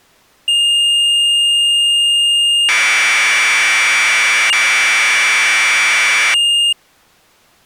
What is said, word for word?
(no speech)